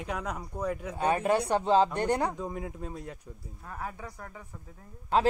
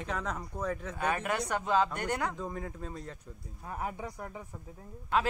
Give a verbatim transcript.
ठिकाना हमको address address सब आप दे देना, दो मिनट में मैया छोड़ देंगे। हाँ एड्रेस एड्रेस सब दे देंगे। हाँ